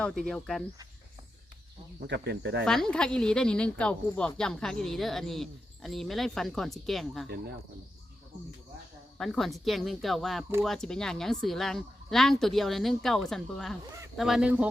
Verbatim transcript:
เก้าตีเดียวกันมันก็เปลี่ยนไปได้ฝันคักอีหลีได้นี่หนึ่งเก้าปูบอกย้ำคักอีหลีเด้ออันนี้อันนี้ไม่ได้ฝันคอนสิแกงค่ะเห็นแล้วคนฝันคอนสิแกงหนึ่งเก้าว่าปูว่าสิเป็นอย่างยังสื่อล่างล่างตัวเดียวเลยหนึ่งเก้าสั่นปูว่าแต่ว่าหนึ่งหก